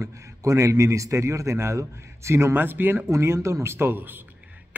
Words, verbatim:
con el ministerio ordenado, sino más bien uniéndonos todos.